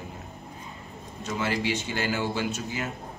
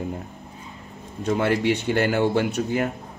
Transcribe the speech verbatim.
जो हमारी बीच की लाइन है वो बन चुकी है।